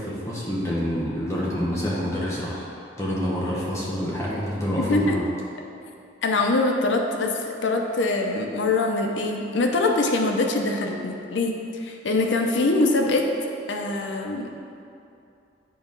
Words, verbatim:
في الفصل لان لدرجه ان مثلا المدرسه اضطرت تنور الفصل حاجه تفضل واقفين معانا. انا عمري ما اتطردت، بس اتطردت مره من ايه، ما اتطردتش، هي ما رضتش تدخلني. ليه؟ لان كان في مسابقه